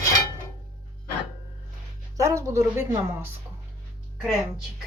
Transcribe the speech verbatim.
Зараз буду робити намазку. Кремчик.